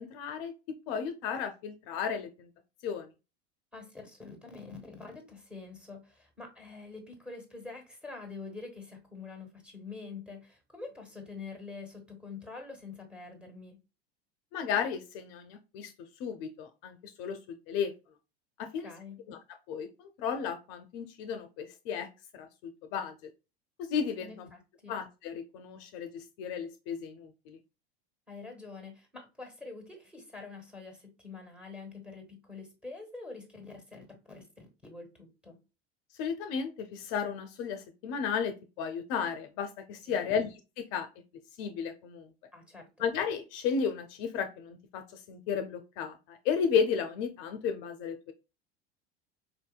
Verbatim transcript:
Entrare ti può aiutare a filtrare le tentazioni. Ah sì, assolutamente, il budget ha senso, ma eh, le piccole spese extra devo dire che si accumulano facilmente. Come posso tenerle sotto controllo senza perdermi? Magari segna ogni acquisto subito, anche solo sul telefono. A Ok, fine settimana poi controlla quanto incidono questi extra sul tuo budget, così in diventa un po' più effetti, facile riconoscere e gestire le spese inutili. hai ragione, ma può essere utile fissare una soglia settimanale anche per le piccole spese o rischia di essere troppo restrittivo il tutto? Solitamente fissare una soglia settimanale ti può aiutare, basta che sia Bene, realistica e flessibile comunque. ah certo. Magari scegli una cifra che non ti faccia sentire bloccata e rivedila ogni tanto in base alle tue